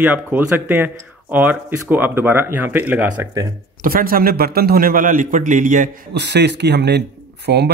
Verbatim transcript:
ये आप खोल सकते हैं और इसको आप दोबारा यहाँ पे लगा सकते हैं। तो फ्रेंड्स हमने बर्तन धोने वाला लिक्विड ले लिया है, उससे इसकी हमने फोम